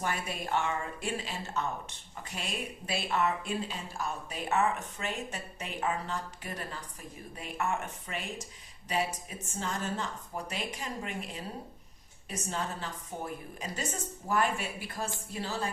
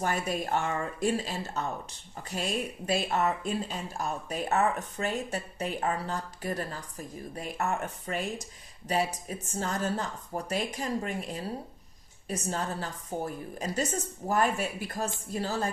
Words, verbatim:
why they are in and out, okay? They are in and out. They are afraid that they are not good enough for you. They are afraid that it's not enough. What they can bring in is not enough for you. And this is why they, because, you know, like